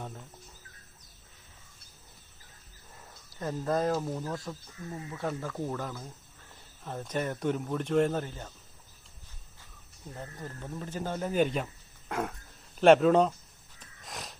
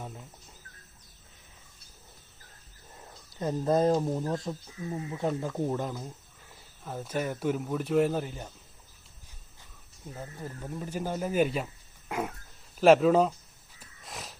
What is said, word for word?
എന്താ മൂന്ന് വർഷം മുമ്പ് കണ്ട കൂടാണ് അത്. തുരുമ്പ് പിടിച്ചു പോയെന്നറിയില്ല. എന്തായാലും തുരുമ്പൊന്നും പിടിച്ചിട്ടുണ്ടാവില്ല എന്ന് വിചാരിക്കാം. അല്ലേ ബ്രൂണോ?